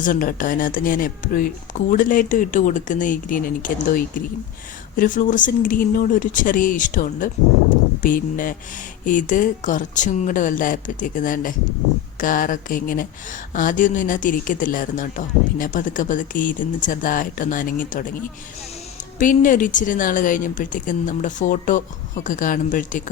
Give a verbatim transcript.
ഉണ്ട് കേട്ടോ. അതിനകത്ത് ഞാൻ എപ്പോഴും കൂടുതലായിട്ട് ഇട്ട് കൊടുക്കുന്ന ഈ ഗ്രീൻ, എനിക്കെന്തോ ഈ ഗ്രീൻ ഒരു ഫ്ലൂറസൻ ഗ്രീനിനോട് ഒരു ചെറിയ ഇഷ്ടമുണ്ട്. പിന്നെ ഇത് കുറച്ചും കൂടെ വലുതായപ്പോഴത്തേക്ക് വേണ്ടേ കാറൊക്കെ ഇങ്ങനെ ആദ്യമൊന്നും ഇതിനകത്ത് ഇരിക്കത്തില്ലായിരുന്നു കേട്ടോ. പിന്നെ പതുക്കെ പതുക്കെ ഇരുന്ന് ചെറുതായിട്ടൊന്ന് അനങ്ങി തുടങ്ങി. പിന്നെ ഒരു ഇച്ചിരി നാൾ കഴിഞ്ഞപ്പോഴത്തേക്കും നമ്മുടെ ഫോട്ടോ ഒക്കെ കാണുമ്പോഴത്തേക്കും